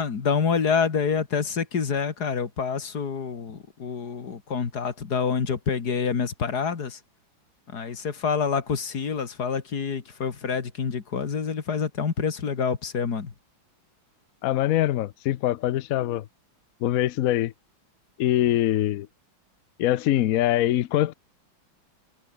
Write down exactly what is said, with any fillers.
dá uma olhada aí, até se você quiser, cara, eu passo o, o contato da onde eu peguei as minhas paradas. Aí você fala lá com o Silas, fala que, que foi o Fred que indicou, às vezes ele faz até um preço legal pra você, mano. Ah, maneiro, mano. Sim, pode, pode deixar, vou, vou ver isso daí. E, e assim, é, enquanto